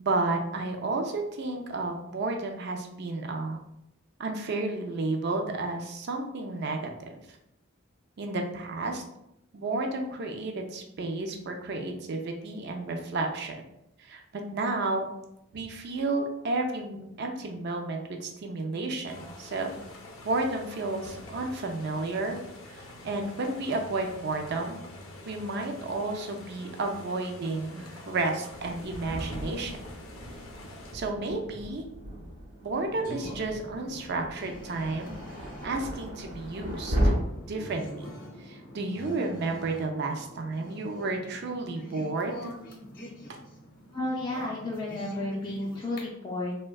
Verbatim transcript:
But I also think uh, boredom has been uh, unfairly labeled as something negative. In the past, boredom created space for creativity and reflection. But now, we fill every empty moment with stimulation. So, boredom feels unfamiliar. And when we avoid boredom, we might also be avoiding rest and imagination. So, maybe boredom is just unstructured time asking to be used differently. Do you remember the last time you were truly bored? Well, yeah, I do remember being truly bored